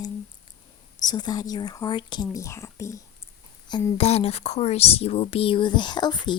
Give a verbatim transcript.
so that your heart can be happy. And then, of course, you will be with a healthy